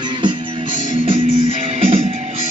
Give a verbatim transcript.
(no speech)